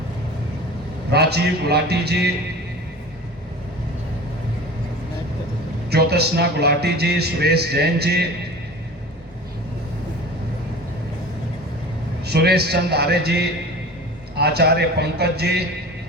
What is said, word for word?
Rajiv Gulati जी, ज्योतिषना Gulati जी, Suresh Jain ji, Suresh Chand आर्य जी, आचार्य Pankaj ji,